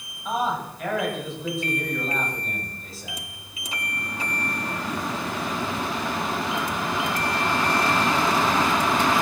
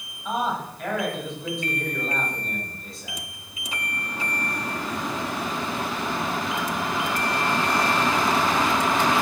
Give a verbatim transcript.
Ah, Eric, it is good to hear your laugh again, they said.